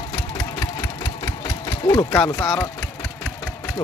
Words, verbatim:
Ủa nó càn xa đó.